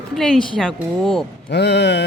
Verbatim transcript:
플레이시하고 네.